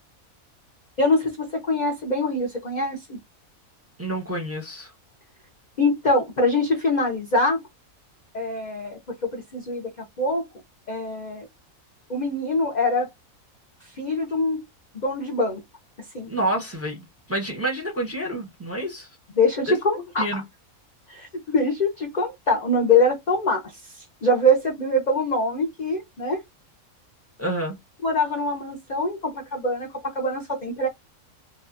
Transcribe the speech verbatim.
Eu não sei se você conhece bem o Rio, você conhece? Não conheço. Então, para a gente finalizar, é, porque eu preciso ir daqui a pouco, é, o menino era filho de um dono de banco, assim. Nossa, velho. Imagina, imagina com dinheiro, não é isso? Deixa eu te contar. Deixa eu te contar. O nome dele era Tomás. Já veio você ver pelo nome que, né? Uhum. Morava numa mansão em Copacabana. Copacabana só tem prédio.